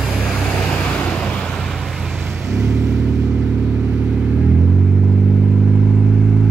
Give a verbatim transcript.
(no speech)